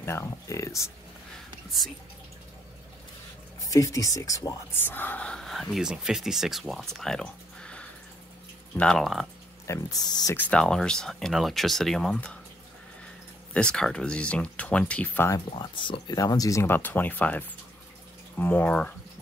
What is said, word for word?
now is, let's see, fifty-six watts. I'm using fifty-six watts idle. Not a lot. And it's six dollars in electricity a month. This card was using twenty-five watts. So that one's using about twenty-five more